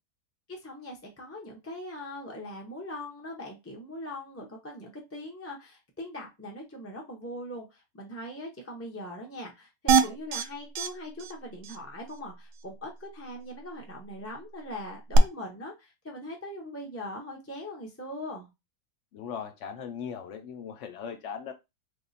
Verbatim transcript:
Cái xong nha sẽ có những cái, ơ, gọi là, múa lon đó bạn, kiểu, múa lon rồi có có những cái tiếng, ơ, tiếng đập nè, nói chung là rất là vui luôn. Mình thấy á trẻ con bây giờ đó nha, thì, kiểu như là, hay cứ hay chú tâm vào điện thoại không à, cũng ít có tham gia mấy cái hoạt động này lắm, nên là đối với mình á, thì mình thấy giáo dục bây giờ hơi chán hơn ngày xưa. Đúng rồi, chán hơn nhiều đấy, chứ không phải là hơi chán đâu.